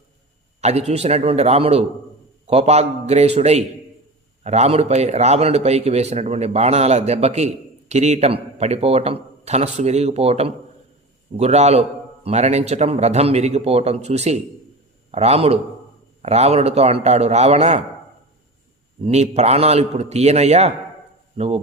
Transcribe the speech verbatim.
అది చూసినటువంటి రాముడు కోపాగ్రేసుడై రాముడిపై రావణుడిపైకి వేసినటువంటి బాణాల దెబ్బకి కిరీటం పడిపోవటం, ధనస్సు విరిగిపోవటం, గుర్రాలు మరణించటం, రథం విరిగిపోవటం చూసి రాముడు రావణుడితో అంటాడు, రావణ, నీ ప్రాణాలు ఇప్పుడు తీయనయ్యా, నువ్వు